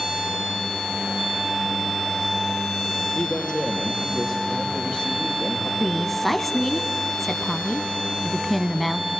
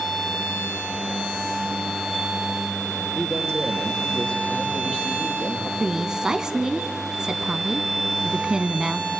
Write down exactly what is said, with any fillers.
He went in and put his kindly received and... Precisely, said Polly, with a pin in her mouth.